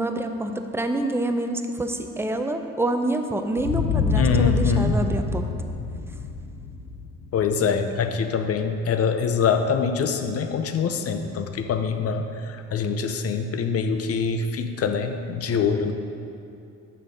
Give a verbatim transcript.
não abrir a porta pra ninguém, a menos que fosse ela ou a minha avó. Nem meu padrasto ela deixava eu abrir a porta. Pois é, aqui também era exatamente assim, né? Continua sendo. Tanto que com a minha irmã a gente sempre meio que fica, né, de olho